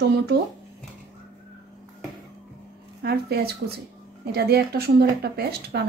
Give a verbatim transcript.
Tomato আর পেঁয়াজ কুচি, এটা দিয়ে একটা সুন্দর একটা পেস্ট বানাবো।